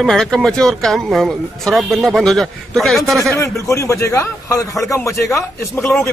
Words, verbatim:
हड़कम मचे और काम शराब बनना बंद हो जाए तो क्या इस तरह से बिल्कुल नहीं बचेगा, हड़कम मचेगा स्मगलरों के